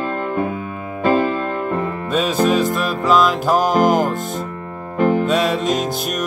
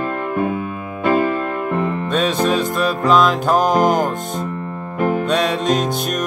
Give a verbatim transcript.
This is the blind horse that leads you